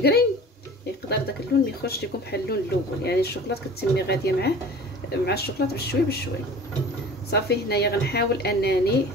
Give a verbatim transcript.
كري يقدر داك اللون ما يخرجش لكم بحال اللون الاول، يعني الشوكولات كتسمي غاديه معاه مع الشوكولات بشوي بشوي. صافي هنايا غنحاول انني